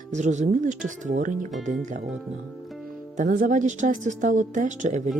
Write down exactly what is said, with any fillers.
зрозуміли, що створені один для одного. Та на заваді щастю стало те, що Евеліна